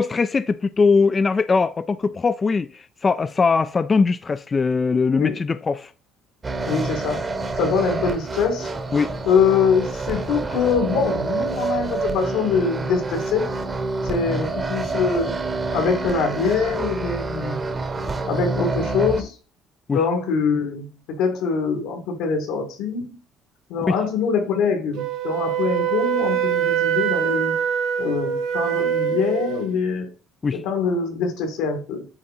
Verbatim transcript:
stressé, tu es plutôt énervé. Ah, en tant que prof, oui, ça, ça, ça donne du stress, le, le, le oui. métier de prof. Oui, c'est ça. Ça donne un peu de stress. Oui. Euh, c'est tout que, bon, vu qu'on a une motivation de déstresser, c'est plus euh, avec un arrière, avec autre chose. Oui. Donc, euh, peut-être euh, on peut faire des sorties. Alors, oui. Entre nous, les collègues, donc, après un cours, on peut décider dans les euh, temps de bière, les, oui. les temps de déstresser un peu.